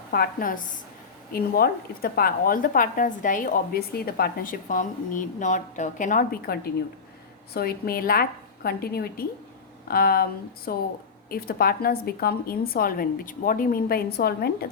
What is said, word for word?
partners involved. If the pa- all the partners die, obviously the partnership firm need not uh, cannot be continued. So it may lack continuity. Um, so if the partners become insolvent, which what do you mean by insolvent?